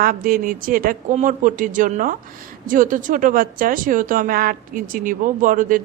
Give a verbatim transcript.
মাপ দিয়ে নিচ্ছি। এটা কোমর পট্টির জন্য, যেহেতু ছোট বাচ্চা সেহেতু আমি আট ইঞ্চি নিব, বড়দের